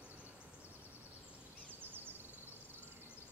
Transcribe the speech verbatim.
(no speech)